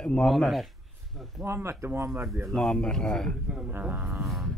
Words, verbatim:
Muammer. Muhammed de Muammer diyorlar. Muammer ha. ha.